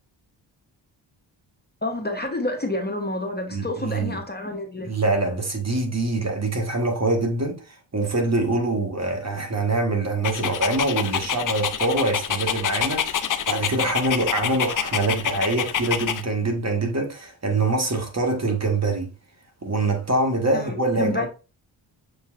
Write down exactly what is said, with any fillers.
اه، ده لحد دلوقتي بيعملوا الموضوع ده، بس تقصد انهي ل- اطعمه لل... لا لا، بس دي دي لا، دي كانت حملة قوية جدا. وفضلوا يقولوا آه، احنا هنعمل هننزل أطعمة واللي الشعب هيختاره هيستمر معانا. بعد كده عملوا عملوا حملات دعائية كتيرة جدا جدا جدا، إن مصر اختارت الجمبري، وإن الطعم ده هو اللي هيتعمل. جمبري.